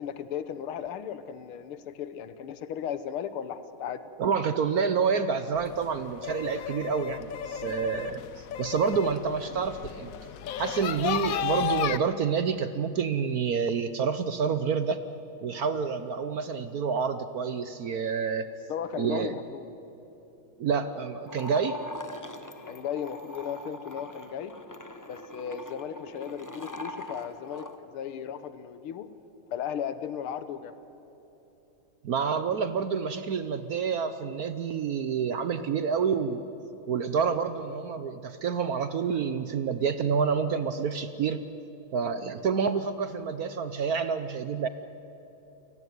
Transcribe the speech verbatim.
انك اتضايقت انه راح الاهلي، ولا كان نفسك ير... يعني كان نفسك يرجع الزمالك ولا احسن عادي؟ طبعا كانت امنيه ان هو يرجع الزمالك طبعا، من شرقي لعيب كبير قوي يعني، بس بس برضه ما انت مش هتعرف. حاسس ان دي برضه اداره النادي كانت ممكن يتصرفوا تصرف غير ده، ويحاولوا يرجعوه مثلا، يديله عرض كويس. ي... هو كان جاي ي... لا كان جاي كان جاي المفروض. انا فهمت ان هو كان جاي، بس الزمالك مش هيقدر يديله فلوسه، فالزمالك زي رفض انه يجيبه، فالاهلي قدم له العرض وجابه. ما بقول لك برضو المشاكل الماديه في النادي عامل كبير قوي، و... والاداره برضو ان هم تفكيرهم على طول في الماديات، ان هو انا ممكن ما اصرفش كتير، فيعني طول ما هو بيفكر في الماديات فمش هيعلى ومش هيجيب لعيبه.